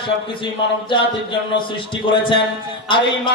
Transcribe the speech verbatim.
সবকিছু মানব জাতির জন্য সৃষ্টি করেছেন। আর এই